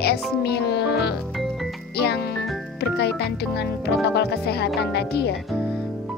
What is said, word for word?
es meal yang berkaitan dengan protokol kesehatan tadi ya,